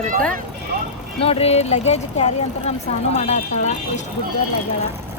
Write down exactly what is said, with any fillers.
ನೋಡ್ರಿ luggage carry ಅಂತ ನಮ್ಮ ಸಾನು ಮಾಡತ್ತಾಳ. ಇಷ್ಟು ಬುದ್ಧಾರ್ ಲಗ್ಯಾಳ.